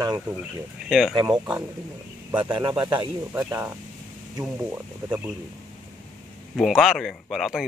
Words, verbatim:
nangtung dia. Ya. Temokan batana bata iya bata jumbo bata buru. Bongkar ya, pada atau